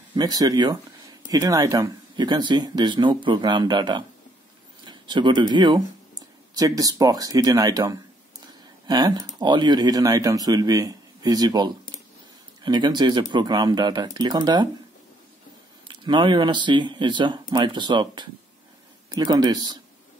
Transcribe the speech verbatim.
Make sure your hidden item, you can see there is no program data. So go to view, check this box hidden item, and all your hidden items will be visible. And you can see it's a program data. Click on that. Now you're gonna see it's a Microsoft. Click on this.